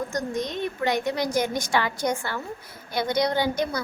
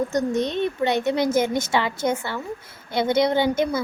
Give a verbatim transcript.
అవుతుంది. ఇప్పుడైతే మేము జర్నీ స్టార్ట్ చేసాం. ఎవరెవరంటే మా